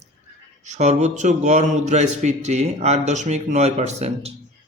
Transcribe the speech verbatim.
সর্বোচ্চ গড় মুদ্রাস্ফীতি আট দশমিক নয় পার্সেন্ট।